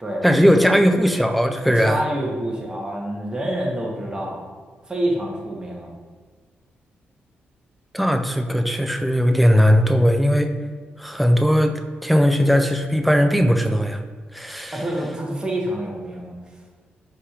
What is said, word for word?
但是又家喻户晓，这个人。家喻户晓，人人都知道，非常出名。那这个确实有点难度诶，因为很多天文学家其实一般人并不知道呀。啊，对对，他非常有名。